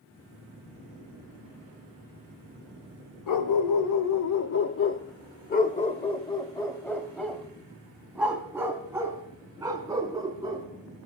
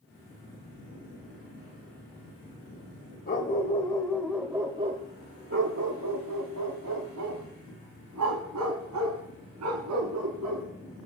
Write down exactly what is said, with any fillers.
(no speech)